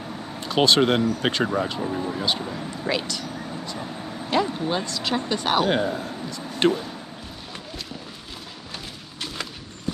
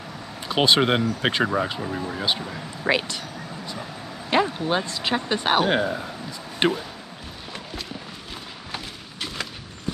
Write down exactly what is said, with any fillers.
Closer than Pictured Rocks where we were yesterday. Right. So. Yeah, let's check this out. Yeah, let's do it.